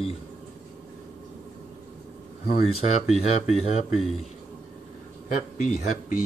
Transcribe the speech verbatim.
Oh, he's happy, happy, happy. Happy, happy.